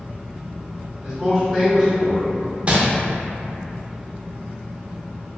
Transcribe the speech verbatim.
His most famous work